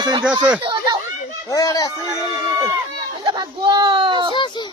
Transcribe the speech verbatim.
আছে আছে